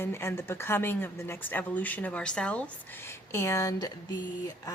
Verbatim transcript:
and the becoming of the next evolution of ourselves, and the